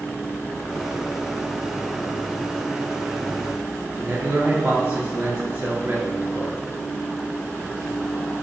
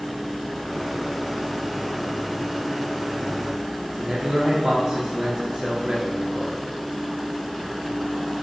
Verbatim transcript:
The newer hypothesis lends itself readily for